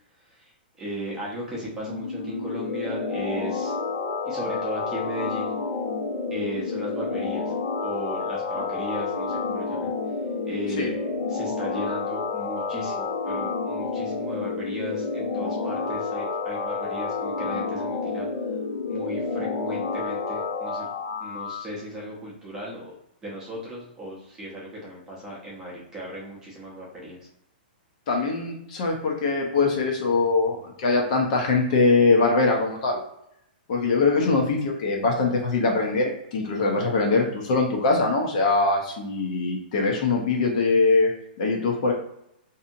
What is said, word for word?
Eh, algo que sí pasa mucho aquí en Colombia es, y sobre todo aquí en Medellín, eh, son las barberías o las peluquerías, no sé cómo le llamen. Sí, Eh, se está llenando muchísimo, pero muchísimo de barberías en todas partes. Hay, hay barberías como que la gente se mutila muy frecuentemente. No sé, no sé si es algo cultural o de nosotros o si es algo que también pasa en Madrid, que abren muchísimas barberías. también sabes por qué puede ser eso, que haya tanta gente barbera como tal. Porque yo creo que es un oficio que es bastante fácil de aprender, que incluso lo puedes aprender tú solo en tu casa, ¿no? O sea, si te ves unos vídeos de, de YouTube, por